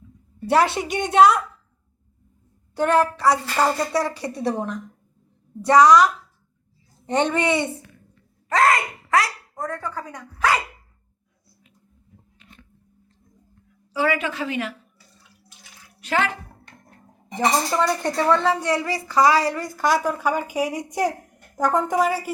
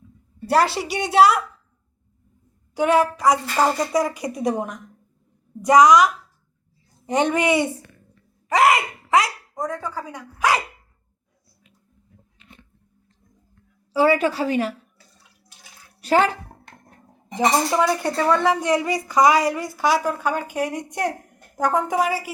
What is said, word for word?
যা শিগগিরি যা, তোরা আজ কালকে তো আর খেতে দেবো না। যা এলভিস, এই ওরে তো খাবি না, ওরে তো খাবি না, সর। যখন তোমারে খেতে বললাম যে এলভিস খা, এলভিস খা, তোর খাবার খেয়ে নিচ্ছে, তখন তোমারে কি